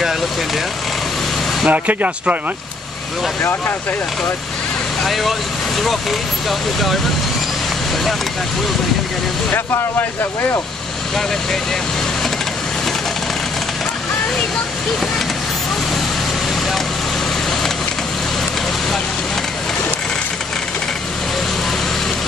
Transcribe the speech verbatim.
Go left hand down. No, keep going straight, mate. No, I can't see that side. Hey, you're right, there's a rock here, we'll go, we'll go over it. So how many back wheels are you going to go down? How far away is that wheel? Go left hand down. Oh,